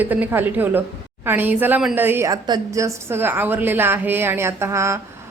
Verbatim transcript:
त्यांनी खाली ठेवलं. आणि चला मंडळी, आता जस्ट सगळं आवरलेलं आहे आणि आता हा